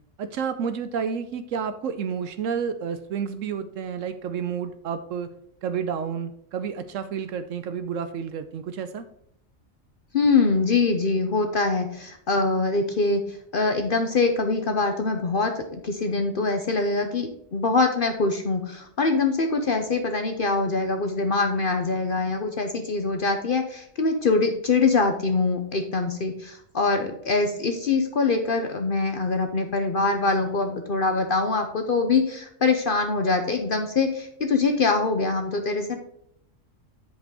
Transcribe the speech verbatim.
अच्छा, आप मुझे बताइए कि क्या आपको इमोशनल अ, स्विंग्स भी होते हैं? लाइक कभी मूड अप, कभी डाउन, कभी अच्छा फ़ील करती हैं, कभी बुरा फ़ील करती हैं, कुछ ऐसा? हुँ, जी, जी, होता है। अ, देखिए अ, एकदम से कभी-कभार तो मैं बहुत किसी दिन तो ऐसे लगेगा कि बहुत मैं खुश हूँ और एकदम से कुछ ऐसे ही पता नहीं क्या हो जाएगा, कुछ दिमाग में आ जाएगा या कुछ ऐसी चीज़ हो जाती है कि मैं चिढ़ चिढ़ जाती हूँ एकदम से। और ऐस इस चीज़ को लेकर मैं अगर अपने परिवार वालों को अब थोड़ा बताऊँ आपको तो वो भी परेशान हो जाते हैं एकदम से कि तुझे क्या हो गया? हम तो तेरे से